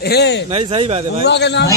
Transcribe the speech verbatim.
नहीं, सही बात है भाई।